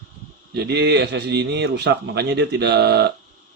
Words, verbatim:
Jadi S S D ini rusak, makanya dia tidak